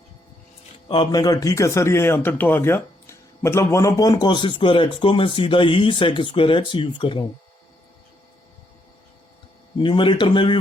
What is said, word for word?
आपने कहा ठीक है सर, ये यहां तक तो आ गया, मतलब one upon cos square x को मैं सीधा ही सेक स्क्वायर एक्स यूज कर रहा हूं। न्यूमरेटर में भी